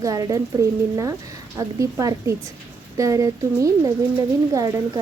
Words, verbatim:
Garden प्रेमींना अगदी पार्टीच. तर तुम्ही नवीन नवीन गार्डन